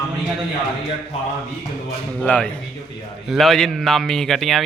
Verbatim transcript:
ਨਾਮੀ ਕਟੀ ਆ ਰਹੀ ਆ ਅਠਾਰਾਂ ਵੀਹ ਕਿਲੋ ਵਾਲੀ। ਲਓ ਜੀ ਲਓ ਜੀ ਨਾਮੀ ਕਟੀਆਂ